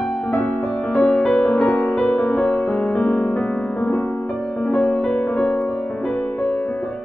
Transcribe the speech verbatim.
(no speech)